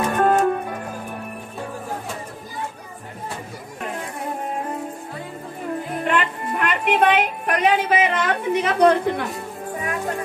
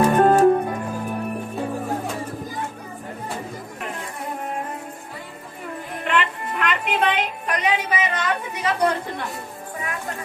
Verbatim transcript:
భారతీబాయి కళ్యాణిబాయి రావాల్సిందిగా కోరుతున్నాం. ప్రార్థన